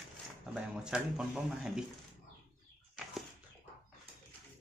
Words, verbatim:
Abang mau cari pohon-pohon mah di